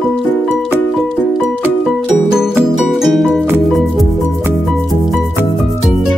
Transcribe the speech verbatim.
(no speech)